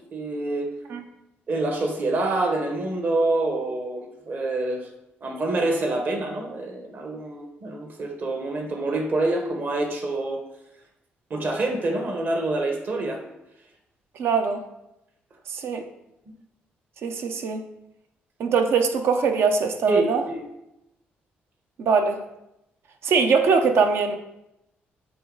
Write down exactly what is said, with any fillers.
eh, en la sociedad, en el mundo, o, pues, a lo mejor merece la pena, ¿no? En algún, en un cierto momento morir por ellas, como ha hecho mucha gente, ¿no? A lo largo de la historia. Claro, sí, sí, sí, sí. Entonces tú cogerías esta, Sí, ¿verdad? sí. Vale. Sí, yo creo que también.